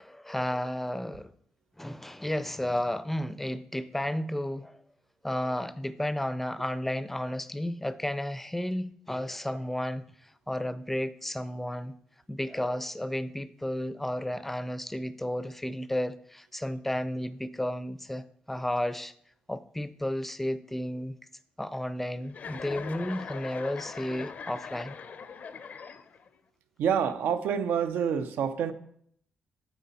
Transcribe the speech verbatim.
Uh, yes, uh, mm, it depend to uh, depend on uh, online. Honestly, uh, can I hail uh, someone or uh, break someone? Because when people are uh, honest without filter, sometimes it becomes uh, harsh. Or people say things uh, online they would never say offline. Yeah, offline was uh, softened.